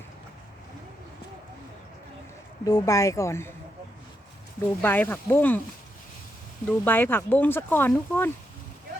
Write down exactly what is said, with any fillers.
ดูใบก่อนดูใบผักบุ้งดูใบผักบุ้งซะก่อนทุกคน